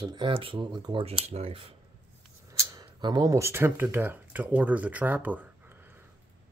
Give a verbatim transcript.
An absolutely gorgeous knife. I'm almost tempted to, to order the Trapper